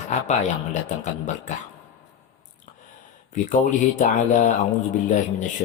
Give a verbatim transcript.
apa yang mendatangkan berkah. Fi qawlihi ta'ala, a'udzu billahi minasy